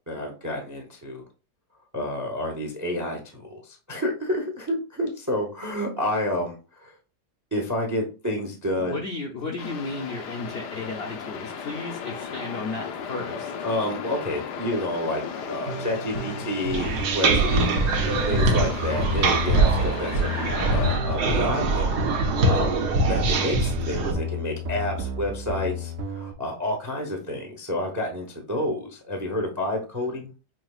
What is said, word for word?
that I've gotten into uh, are these A I tools. So I um if I get things What do done, you what do you mean you're into A I tools? Please expand on that first. um, okay, you know, like uh, ChatGPT, Perplexity, things like that. Then you have stuff that's uh, uh, uh, beyond them um, that can make things. They can make apps, websites, uh, all kinds of things. So I've gotten into those. Have you heard of vibe coding?